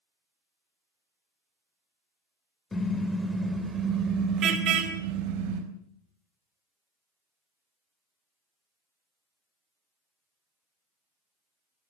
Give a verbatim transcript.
(no speech)